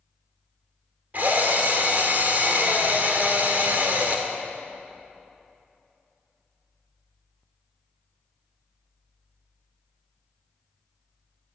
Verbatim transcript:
(no speech)